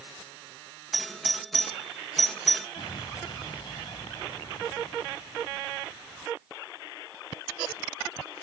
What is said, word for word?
(no speech)